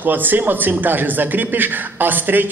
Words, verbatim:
Оцим, оцим, каже, закріпиш, а з третього